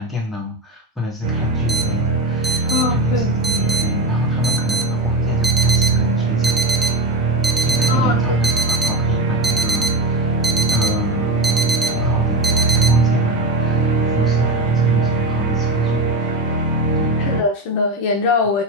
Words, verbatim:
电脑或者是看剧之类的，看哦，电视对，之类的，对，然后他们可能光线就不太适合睡觉，所以在这哦，对，里他们刚好可以把那个呃很好的阳光线啊、辐射啊这些东西很好的遮住，对。是的，是的，眼罩我